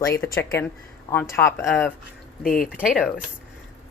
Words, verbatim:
lay the chicken on top of the potatoes.